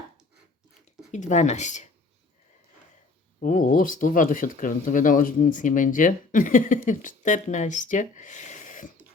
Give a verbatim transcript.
I dwanaście. Uuu, stuwa do środka, to wiadomo, że nic nie będzie. czternaście.